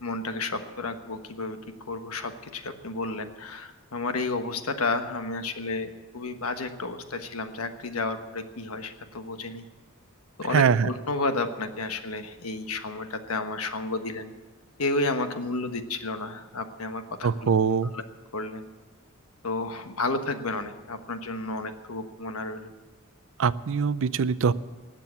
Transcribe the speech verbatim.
মনটাকে শক্ত রাখবো, কিভাবে কি করব সবকিছুই আপনি বললেন। আমার এই অবস্থাটা আমি আসলে খুবই বাজে একটা অবস্থায় ছিলাম। চাকরি যাওয়ার পরে কি হয় সেটা তো বোঝেনই। তো অনেক হ্যাঁ, হ্যাঁ। ধন্যবাদ আপনাকে আসলে এই সময়টাতে আমার সঙ্গ দিলেন। কেউই আমাকে মূল্য দিচ্ছিল না। আপনি আমার কথাগুলো ওহহো! মূল্যায়ন করলেন। তো ভালো থাকবেন অনেক। আপনার জন্য অনেক শুভকামনা রইল। আপনিও বিচলিত